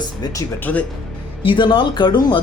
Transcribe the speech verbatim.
வெற்றி பெற்றது. இதனால் கடும்